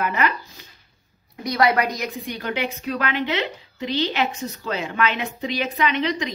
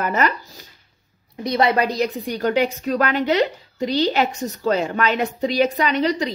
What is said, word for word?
dy by dx is equal to x cube ആണെങ്കിൽ three x square minus three x ആണെങ്കിൽ three